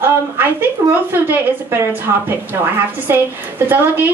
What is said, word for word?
Um, I think World Film Day is a better topic. No, I have to say the delegation